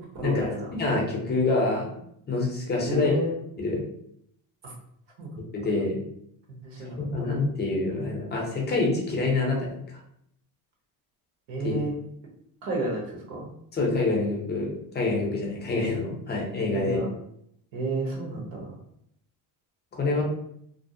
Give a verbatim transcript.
なんか好きな曲がのが主題になっええ、てるあ、そうなんだ。曲で、全然知らなかった。なんていうあれだ、あ、世界一嫌いなあなたにかっていう、ええ、海外のやつですか？そういう海外の曲、海外の曲じゃない、海外の、はい、映画で、映画。ええ、そうなんだ。これは